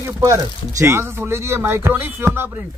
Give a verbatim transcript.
ऊपर जी, सुन लीजिए माइक्रो नहीं, फियोना प्रिंट।